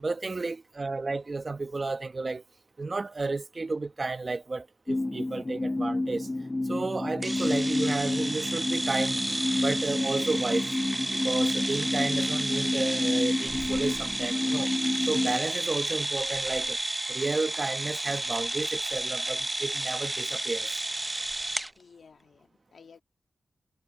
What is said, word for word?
But the thing like uh, like uh, some people are thinking like it's not uh, risky to be kind. Like what if people take advantage? So I think so. Like you have you should be kind, but uh, also wise because being kind does not mean uh, being foolish sometimes. You know. So balance is also important. Like real kindness has boundaries itself, but it never disappears. Yeah, yeah, I agree.